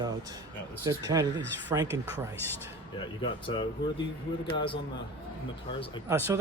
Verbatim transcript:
Out. Yeah, They're kind of these Frankenchrist. Yeah, you got uh, who are the who are the guys on the in the cars? I, uh, so